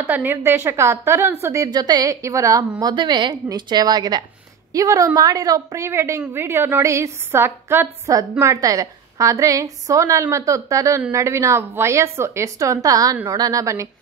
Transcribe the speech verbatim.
ನಿರ್ದೇಶಕ ತರುಣ್ ಸುಧೀರ್ ಜೊತೆ ಇವರ ಮದುವೆ ನಿಶ್ಚಯವಾಗಿದೆ. ಇವರು ಮಾಡಿರೋ ಪ್ರೀ ವೆಡ್ಡಿಂಗ್ ವಿಡಿಯೋ ನೋಡಿ ಸಖತ್ ಸದ್ ಮಾಡ್ತಾ ಇದೆ. ಆದ್ರೆ ಸೋನಾಲ್ ಮತ್ತು ತರುಣ್ ನಡುವಿನ ವಯಸ್ಸು ಎಷ್ಟು ಅಂತ ನೋಡೋಣ ಬನ್ನಿ.